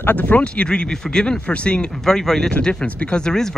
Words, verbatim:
At the front, you'd really be forgiven for seeing very, very little difference, because there is very